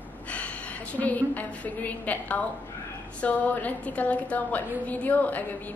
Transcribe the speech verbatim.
Actually, mm-hmm. I'm figuring that out. So nanti kalau kita buat new video, I will be